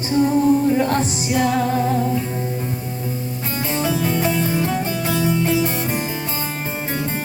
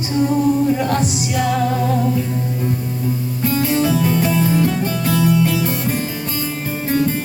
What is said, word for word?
Tur Asya.